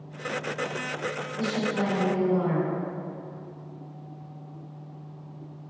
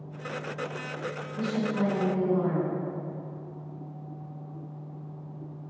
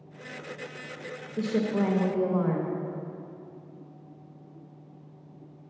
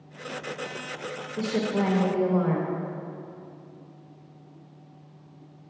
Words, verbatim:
It's just ringing the alarm.